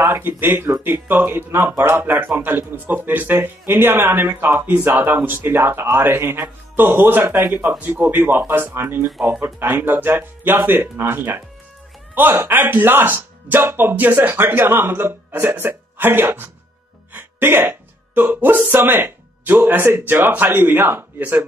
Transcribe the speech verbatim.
कि देख लो टिकटॉक इतना बड़ा प्लेटफॉर्म था लेकिन उसको फिर से इंडिया में आने में काफी ज्यादा मुश्किलात आ रहे हैं। तो हो सकता है कि पबजी को भी वापस आने में बहुत टाइम लग जाए या फिर ना ही आए। और एट लास्ट जब पबजी ऐसे हट गया ना, मतलब ऐसे ऐसे हट गया, ठीक है, तो उस समय जो ऐसे जगह खाली हुई ना, जैसे